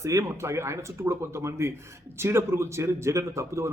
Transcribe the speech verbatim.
same అట్లాగే ఆయన చుట్టూ కూడా కొంతమంది చీడ పురుగులు చేరి జగన్ను తప్పుదో